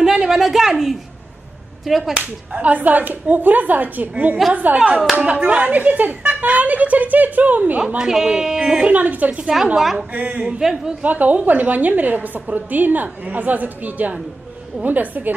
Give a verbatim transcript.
none banaganira turekwakira azaki ukura zakira mukura zakira nani giceri nani giceri cy'icumi mana we mukuri nani giceri cy'icumi umve mvuga baka wumva ni banyemerera gusa Claudine azaze twijyane ubundi asigaye